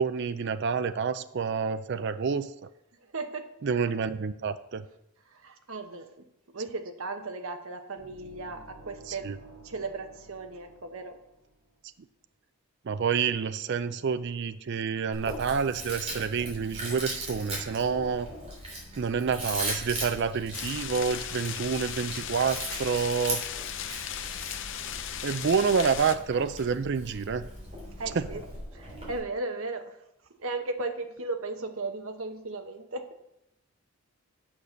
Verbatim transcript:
giorni di Natale, Pasqua, Ferragosto, devono rimanere intatte. Vabbè, voi siete tanto legati alla famiglia, a Sì, queste celebrazioni, ecco, vero? sì. Ma poi il senso di che a Natale si deve essere venti venticinque persone, se no non è Natale, si deve fare l'aperitivo il trentuno, il ventiquattro. È buono da una parte, però stai sempre in giro, eh. Eh sì, è vero, è vero. E anche qualche chilo penso che arriva tranquillamente.